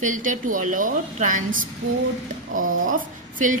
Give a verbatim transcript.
filter to allow transport of filter